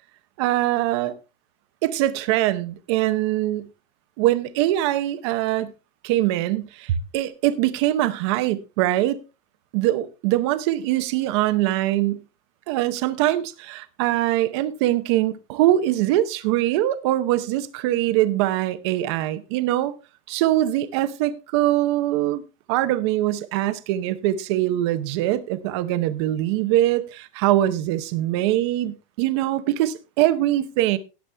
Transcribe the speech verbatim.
Uh, it's a trend. And when A I uh, came in, it, it became a hype, right? The, the ones that you see online, uh, sometimes I am thinking, oh, is this real or was this created by A I? You know, so the ethical part of me was asking if it's a legit, if I'm gonna believe it, how was this made? You know, because everything.